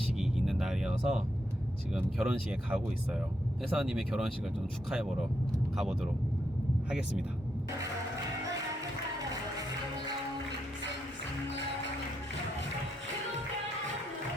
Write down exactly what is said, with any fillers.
결혼식이 있는 날이어서 지금 결혼식에 가고 있어요. 회사님의 결혼식을 좀 축하해보러 가보도록 하겠습니다.